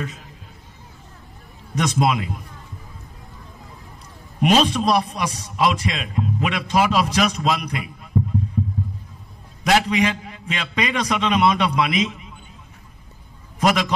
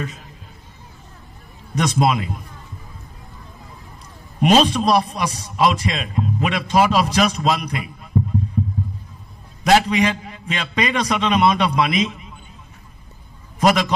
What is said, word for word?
this morning. Most of us out here would have thought of just one thing, that we had we have paid a certain amount of money for the